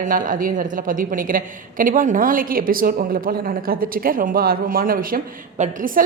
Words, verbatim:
நாள் அதையும் இந்த இடத்துல பதிவு பண்ணிக்கிறேன். கண்டிப்பாக நாளைக்கு எபிசோட் உங்களை போல் நான் காத்துட்ருக்கேன். ரொம்ப ஆர்வமான விஷயம். But result